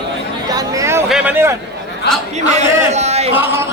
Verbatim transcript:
จานแมวโอเคมานี่ก่อนพี่เมย์อะไร